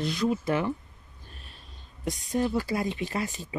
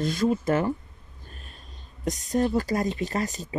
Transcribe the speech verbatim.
ajuda, serve klarifikasi